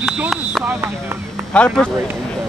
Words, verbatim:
Just go to the sideline, dude. How to push.